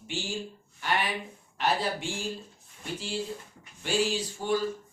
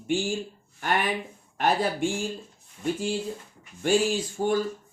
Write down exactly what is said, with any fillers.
bill, and as a bill which is very useful